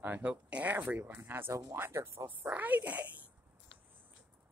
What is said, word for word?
I hope everyone has a wonderful Friday.